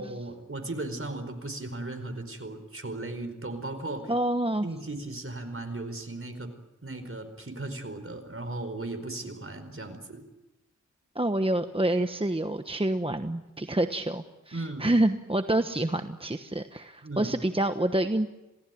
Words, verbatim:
我我基本上我都不喜欢任何的球球类运动，包括近哦，期其实还蛮流行那个那个皮克球的，然后我也不喜欢这样子。哦，我有，我也是有去玩皮克球，嗯我都喜欢。其实我是比嗯较我的运